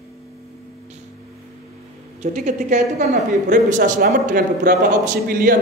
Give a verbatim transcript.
Jadi ketika itu kan Nabi Ibrahim bisa selamat dengan beberapa opsi pilihan.